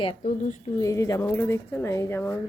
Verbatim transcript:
এত দুষ্টু। এই যে জামাগুলো দেখছো না, এই জামাগুলো